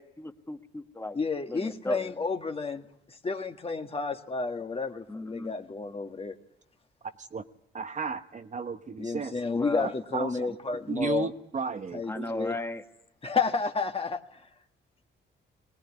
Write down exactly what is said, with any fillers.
She was too cute to like. Yeah, East Claim Oberlin still in claims High Spire or whatever mm-hmm. they got going over there. Excellent. A hat and Hello Kitty. You know what I'm saying? We got the Coney Park Mall Friday. I know, right?